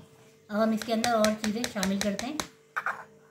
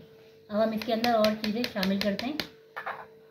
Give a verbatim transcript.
अब हम इसके अंदर और चीज़ें शामिल करते हैं।